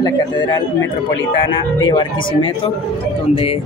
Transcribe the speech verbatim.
La Catedral Metropolitana de Barquisimeto, donde